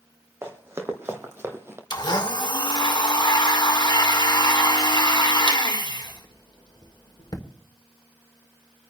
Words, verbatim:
(no speech)